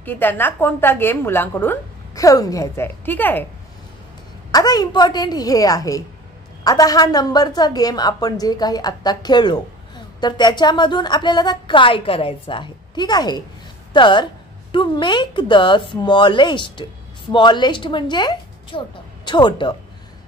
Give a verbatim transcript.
की त्यांना कोणता गेम मुलांकडून खेळून घ्यायचा आहे. ठीक आहे. आता इम्पॉर्टंट हे आहे, आता हा नंबरचा गेम आपण जे काही आता खेळलो तर त्याच्यामधून आपल्याला आता काय करायचं आहे. ठीक आहे. तर to make the smallest, smallest म्हणजे छोट छोट